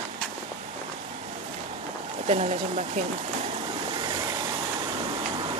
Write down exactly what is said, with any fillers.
Ito na lang siyang bakin.